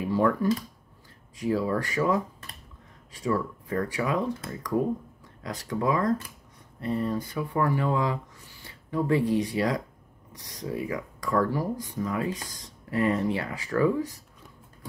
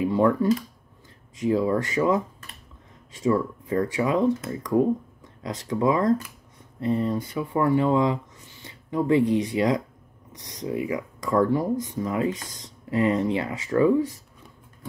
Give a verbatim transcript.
Morton, Gio Urshaw, Stuart Fairchild, very cool, Escobar, and so far no uh, no biggies yet. So you got Cardinals, nice, and the Astros.